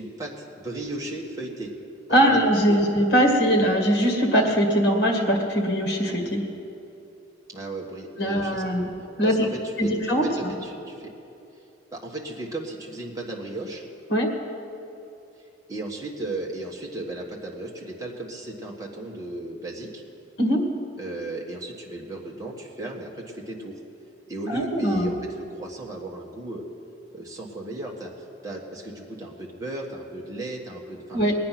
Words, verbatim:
Pâte briochée feuilletée. Ah, j'ai j'ai pas essayé là, j'ai juste fait pâte feuilletée normale, j'ai pas fait brioché feuilleté. Ah ouais, bri brioché, c'est Là, là parce qu'en fait, tu c'est fais en différent fait, en ça? fait, tu tu fais bah, en fait, tu fais comme si tu faisais une pâte à brioche Ouais? et ensuite, heu et ensuite, heu, bah, la pâte à brioche, tu l'étales comme si c'était un pâton de basique, Mmh. heu et ensuite tu mets le beurre dedans, tu fermes et après tu fais tes tours et au lieu et en Ah! fait, le croissant va avoir un goût, heu heu, cent fois meilleur. Tu as tu as parce que du coup, tu as un peu de beurre, tu as un peu de lait, tu as un peu de enfin Ouais.